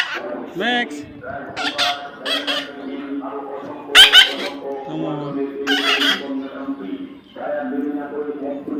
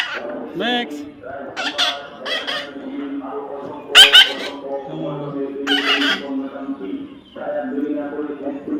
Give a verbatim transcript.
Max! Come on.